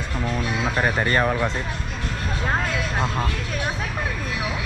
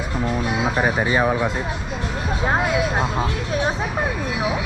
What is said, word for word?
Es como una ferretería o algo así. Ajá.